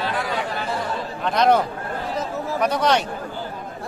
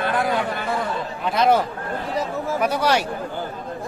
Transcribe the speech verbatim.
আঠারো কত কয়